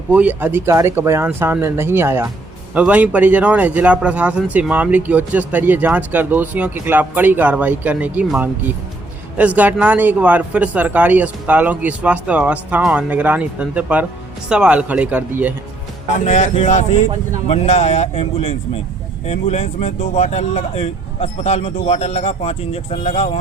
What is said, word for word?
कोई आधिकारिक बयान सामने नहीं आया। वहीं परिजनों ने जिला प्रशासन से मामले की उच्च स्तरीय जांच कर दोषियों के खिलाफ कड़ी कार्रवाई करने की मांग की। इस घटना ने एक बार फिर सरकारी अस्पतालों की स्वास्थ्य व्यवस्था और निगरानी तंत्र पर सवाल खड़े कर दिए हैं। नया खेड़ा से बंदा आया एम्बुलेंस में एम्बुलेंस में दो बॉटल लगा, अस्पताल में दो बॉटल लगा, पांच इंजेक्शन लगा।